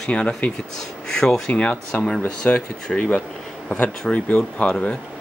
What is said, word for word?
I think it's shorting out somewhere in the circuitry, but I've had to rebuild part of it.